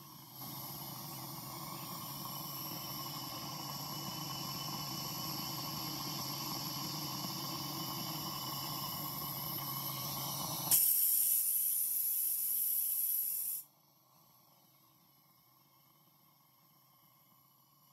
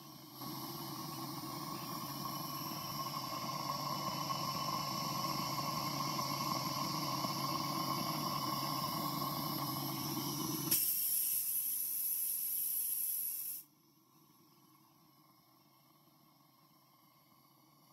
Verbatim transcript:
(no speech)